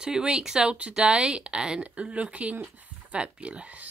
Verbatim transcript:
Two weeks old today and looking fabulous.